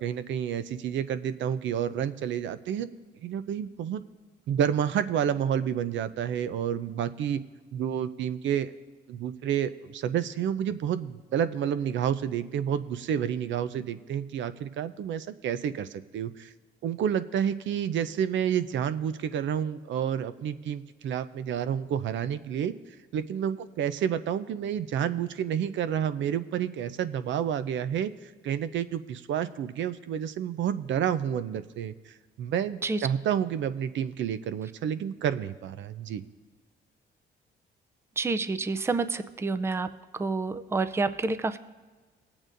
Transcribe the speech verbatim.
कहीं न कहीं ऐसी चीज़ें कर देता हूँ कि और रन चले जाते हैं, तो कहीं न कहीं बहुत गर्माहट वाला माहौल भी बन जाता है और बाकी जो टीम के दूसरे सदस्य हैं, वो मुझे बहुत गलत मतलब निगाहों से देखते हैं, बहुत गुस्से भरी निगाहों से देखते हैं कि आखिरकार तुम ऐसा कैसे कर सकते हो? उनको लगता है कि जैसे मैं ये जानबूझ के कर रहा हूँ और अपनी टीम के खिलाफ मैं जा रहा हूँ उनको हराने के लिए, लेकिन मैं उनको कैसे बताऊँ कि मैं ये जानबूझ के नहीं कर रहा। मेरे ऊपर एक ऐसा दबाव आ गया है, कहीं न कहीं जो विश्वास टूट गया उसकी वज़ह से मैं बहुत डरा हूँ अंदर से। मैं जी, जी। चाहता हूँ कि मैं अपनी टीम के लिए करूँ अच्छा लेकिन कर नहीं पा रहा। जी। जी, जी, जी, समझ सकती हूँ मैं आपको और ये आपके लिए काफ़ी